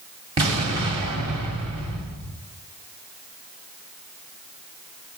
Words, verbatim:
(no speech)